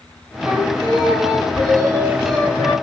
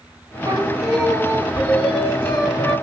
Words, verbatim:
(no speech)